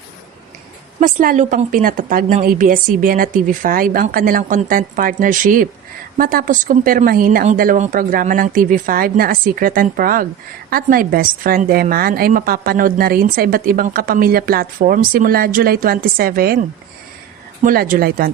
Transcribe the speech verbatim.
Mas lalo pang pinatatag ng A B S C B N at T V five ang kanilang content partnership matapos kumpirmahin na ang dalawang programa ng T V five na A Secret and Prague at My Best Friend Eman ay mapapanood na rin sa iba't ibang kapamilya platform simula July twenty-seven. Mula July twenty